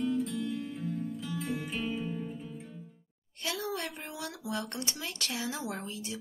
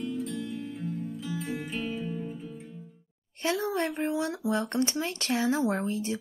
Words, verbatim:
Hello everyone, welcome to my channel where we do